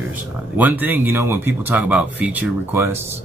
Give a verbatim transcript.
One thing, you know, when people talk about feature requests,